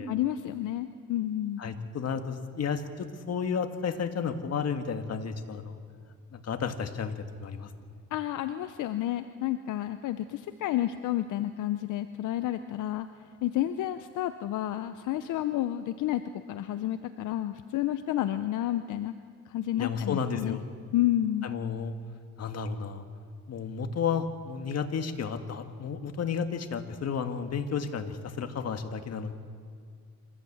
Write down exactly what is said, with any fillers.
ありますよね。うんうん。はい、となると、いや、ちょっとそういう扱いされちゃうのは困るみたいな感じで、ちょっとあの、なんかあたふたしちゃうみたいな時もありますね。ああ、ありますよね。なんかやっぱり別世界の人みたいな感じで捉えられたら、え、全然スタートは最初はもうできないとこから始めたから、普通の人なのになみたいな感じにいや、もうそうなっちゃいますよね。なんですよ。うあ、ん。もう、なんだろうな、もう元はもう苦手意識はあったも元は苦手意識があって、それをあの、勉強時間でひたすらカバーしただけなのに